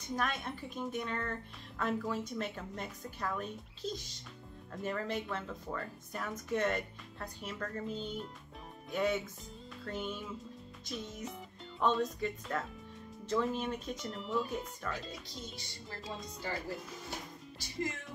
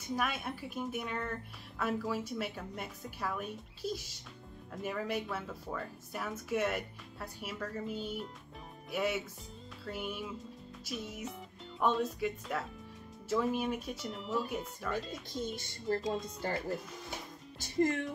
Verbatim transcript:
Tonight I'm cooking dinner. I'm going to make a Mexicali quiche. I've never made one before. Sounds good. Has hamburger meat, eggs, cream, cheese, all this good stuff. Join me in the kitchen and we'll get started. To make the quiche, we're going to start with two